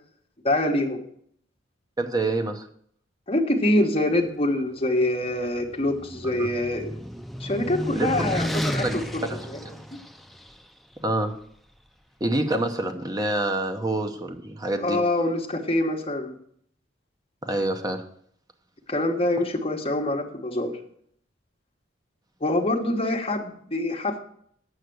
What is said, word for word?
دعاية ليهم. كانت زي ايه مثلا؟ حاجات كتير زي ريد بول، زي كلوكس، زي شركات كلها يعتبر اكل شرب. اه، إديتا مثلا اللي هي هوز والحاجات دي. اه، والنسكافيه مثلا. ايوه فعلا. الكلام ده يمشي كويس أوي معانا في البازار. وهو برضو ده يحب يحب